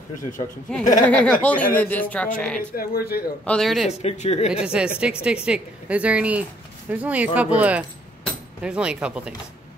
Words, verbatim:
Here's the instructions. Yeah, you're, you're holding yeah, the instructions. So Where's it? Oh, oh there it is. Picture. It just says stick, stick, stick. Is there any? There's only a couple Hardware. of. There's only a couple things.